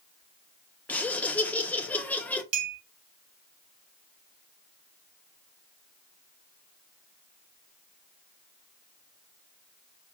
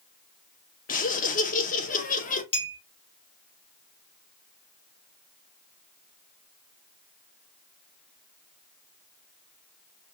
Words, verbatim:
(no speech)